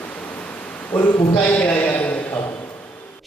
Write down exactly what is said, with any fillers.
ഒരു കൂട്ടായ്മയായി അതിനെ കാണും.